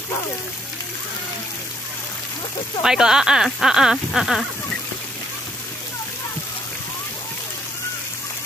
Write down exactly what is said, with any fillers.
Michael, uh-uh, uh-uh, uh-uh.